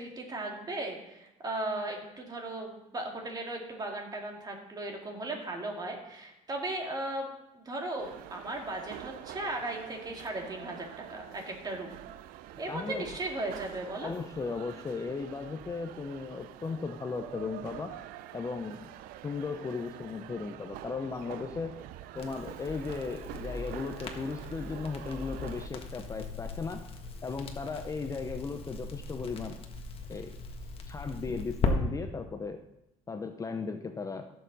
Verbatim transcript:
Facility থাকবে, একটু ধরো হোটেলেরও একটু বাগান টাগান থাকলো, এরকম হলে ভালো হয়। তবে ধরো আমার বাজেট হচ্ছে আড়াই থেকে সাড়ে তিন হাজার টাকা এক একটা রুম, এর মধ্যে তাহলে নিশ্চয়ই হয়ে যাবে, বলো? অবশ্যই অবশ্যই এই বাজেটে তুমি অত্যন্ত ভালো একটা রুম পাবা এবং সুন্দর পরিবেশের মধ্যে রুম পাবা। কারণ বাংলাদেশে তোমার এই যে জায়গাগুলোতে টুরিস্টদের জন্য হোটেলগুলোতে বেশি একটা প্রাইস রাখে না, এবং তারা এই জায়গাগুলোতে যথেষ্ট পরিমাণ এই ছাড় দিয়ে ডিসকাউন্ট দিয়ে তারপরে তাদের ক্লায়েন্টদেরকে তারা